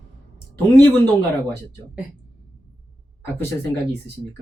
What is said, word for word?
독립운동가라고 하셨죠. 네. 바꾸실 생각이 있으십니까?